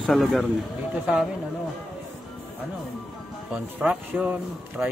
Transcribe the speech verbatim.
Sa lugar niyo? Dito sa amin, ano, ano, construction,